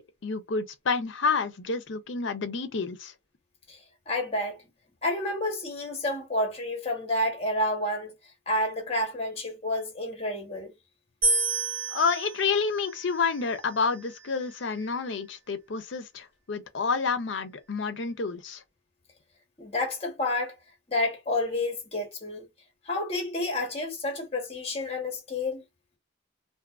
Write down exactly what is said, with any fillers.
You could spend hours just looking at the details. I bet. I remember seeing some pottery from that era once, and the craftsmanship was incredible. Uh, it really makes you wonder about the skills and knowledge they possessed with all our mod- modern tools. That's the part that always gets me. How did they achieve such a precision and a scale?